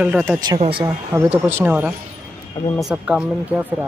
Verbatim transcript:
चल रहा था अच्छा खासा। अभी तो कुछ नहीं हो रहा। अभी मैं सब काम में किया फिर